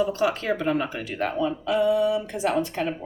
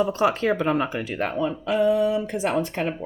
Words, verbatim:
twelve o'clock here, but I'm not going to do that one um, because that one's kind of boring.